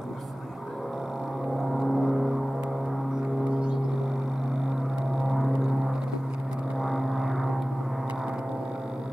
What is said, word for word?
(no speech)